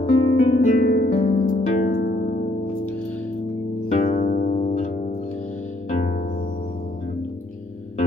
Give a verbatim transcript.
(no speech)